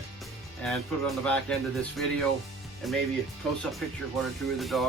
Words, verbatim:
and put it on the back end of this video, and maybe a close-up picture of one or two of the dogs.